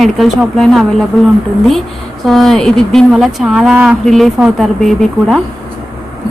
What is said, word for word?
Medical షాప్లో అయినా available ఉంటుంది. సో ఇది దీనివల్ల చాలా రిలీఫ్ అవుతారు బేబీ కూడా.